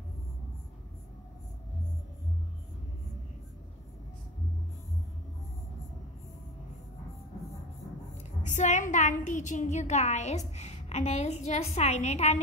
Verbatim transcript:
So I'm done teaching you guys, and I'll just sign it. And